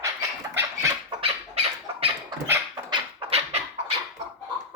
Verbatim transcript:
(no speech)